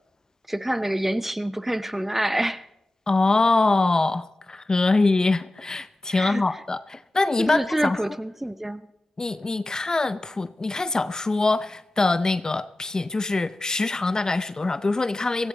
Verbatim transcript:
只看那个言情，不看纯爱。哦，可以，挺好的。那你一般就是就是看小说，普通晋江。你你看普，你看小说的那个品，就是时长大概是多少？比如说你看完一本。